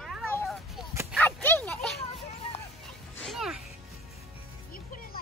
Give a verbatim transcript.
God dang it! Yeah.